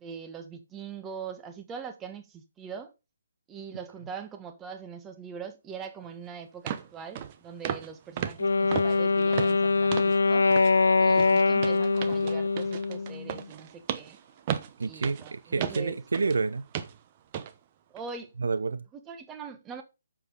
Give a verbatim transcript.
de los vikingos, así todas las que han existido, y los juntaban como todas en esos libros, y era como en una época actual, donde los personajes principales vivían en San Francisco, y justo empiezan como a llegar todos estos seres y no sé qué, ¿Y y qué, eso. qué, qué, qué li- Entonces, qué libro era? hoy, ¿No te acuerdas? justo ahorita no, no